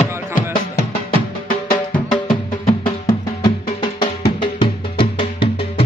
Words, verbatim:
Car कहाँ है?